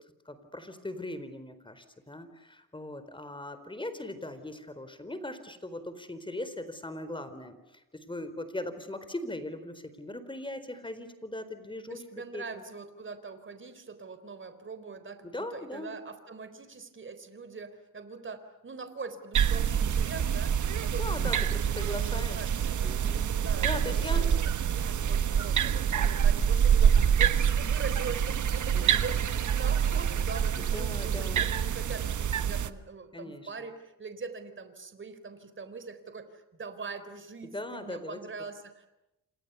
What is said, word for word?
тут как бы прошествие времени, мне кажется, да. Вот. А приятели, да, есть хорошие. Мне кажется, что вот общие интересы- это самое главное. То есть вы вот я, допустим, активная, я люблю всякие мероприятия, ходить куда-то, То есть движухи тебе какие-то. нравится вот куда-то уходить, что-то вот новое пробовать, да, как Да, будто, и да. тогда автоматически эти люди как будто, ну, находятся, потому что общий интерес, да, как будто Да, да, ты просто автоматически приглашаешь. приглашаешь. Да, Да, то есть я это очень хорошая мысль. А не то, что когда вот ты себе выразила что-то такое неохоту, да, вот и Да, просто да, люди не хотят видеть тебя там, э, там в конечно. баре или где-то они там в своих там каких-то мыслях такой: "Давай дружить, ты Да, мне да-да, типа понравился".